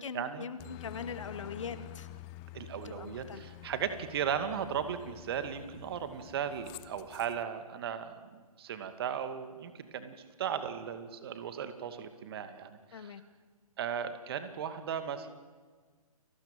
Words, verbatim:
يمكن يعني يمكن كمان الأولويات تبقى الأولويات مختلفة. حاجات كتيرة، يعني أنا هاضرب لِك مثال يمكن أقرب مثال أو حالة أنا سمعتها أو يمكن كان شُفتها على ال الس الوسائل التواصل الاجتماعي يعني. تمام. آآ كانت واحدة مثلًا